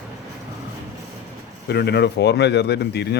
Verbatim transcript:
ഒരു മിനിറ്റ് എന്നോട് ഫോർമുല ചെറുതായിട്ടും തിരിഞ്ഞ